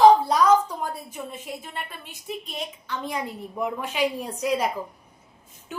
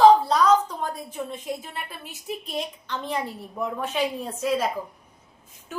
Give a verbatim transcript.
Of love তোমাদের জন্য, সেই জন্য একটা মিষ্টি কেক আমি আনিনি, বড়মশাই নিয়ে এসেছে। দেখো টু